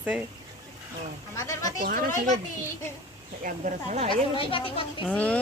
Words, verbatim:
Amader mati, soy mati. Yang bersala ya.